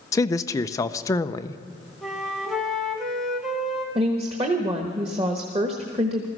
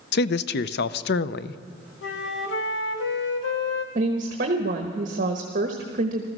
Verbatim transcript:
Say this to yourself sternly. When he was twenty-one, he saw his first printed